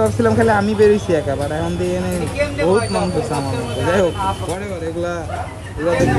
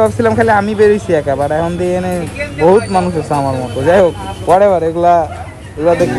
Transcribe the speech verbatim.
ভাবছিলাম খালি আমি বেরিয়েছি একেবারে, এখন দিয়ে এনে বহুত মানুষ আছে আমার মতো। যাই হোক, পরে বার এগুলা এগুলা দেখি।